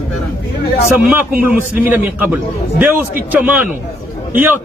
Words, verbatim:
سماكم المسلمين من قبل ديوس كي تشمانو